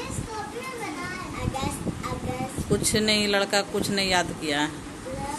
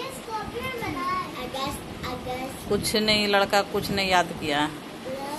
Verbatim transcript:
कुछ नहीं, लड़का कुछ नहीं याद किया।